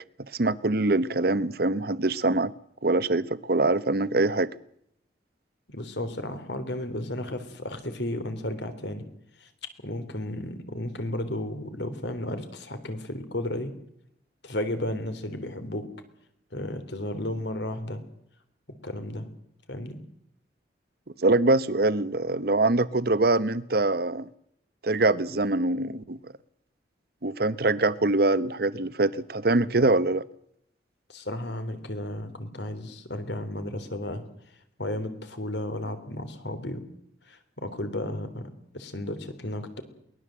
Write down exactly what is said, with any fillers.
هتسمع كل الكلام، فاهم؟ محدش سامعك ولا شايفك ولا عارف عنك أي حاجة. بص هو الصراحة حوار جامد، بس أنا خاف أختفي وأنسى أرجع تاني. وممكن وممكن برضو لو فاهم، لو عرفت تتحكم في القدرة دي، تفاجئ بقى الناس اللي بيحبوك، آه، تظهر لهم مرة واحدة والكلام ده، فاهمني؟ بسألك بقى سؤال، لو عندك قدرة بقى إن أنت ترجع بالزمن و... وفاهم ترجع كل بقى الحاجات اللي فاتت، هتعمل كده ولا لأ؟ الصراحة أعمل كده. كنت عايز أرجع المدرسة بقى وأيام الطفولة وألعب مع أصحابي وآكل بقى السندوتشات اللي أنا كنت